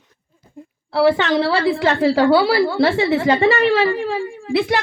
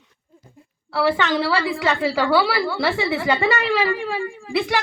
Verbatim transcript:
अहो सांग ना, दिसला असेल तर हो म्हण, नसेल दिसला तर नाही म्हण. दिसला